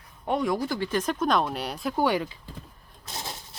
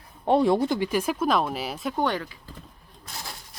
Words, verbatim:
어 여기도 밑에 새코 나오네. 새코가 이렇게